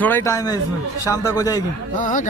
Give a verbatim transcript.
थोड़ा ही टाइम है इसमें, शाम तक हो जाएगी। हाँ हाँ